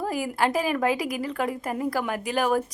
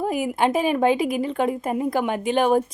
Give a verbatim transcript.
అంటే నేను బయట గిన్నెలు కడుగుతాను, ఇంకా మధ్యలో వచ్చి